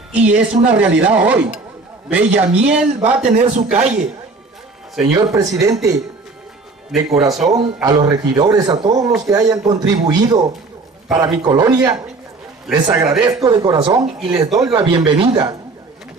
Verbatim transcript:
Y es una realidad hoy. Bellamiel va a tener su calle. Señor presidente, de corazón, a los regidores, a todos los que hayan contribuido para mi colonia, les agradezco de corazón y les doy la bienvenida.